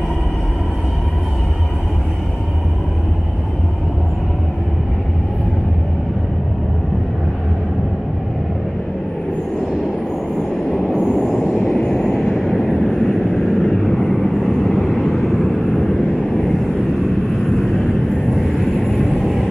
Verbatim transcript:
(no speech)